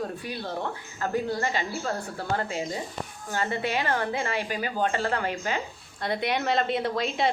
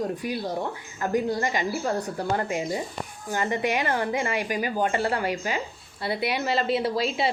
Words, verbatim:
ஒரு ஃபீல் வரும். அப்படின்றதுனா கண்டிப்பாக அது சுத்தமான தேன். அந்த தேனை வந்து நான் எப்போயுமே பாட்டிலில் தான் வைப்பேன். அந்த தேன் மேலே அப்படியே அந்த ஒயிட்டாக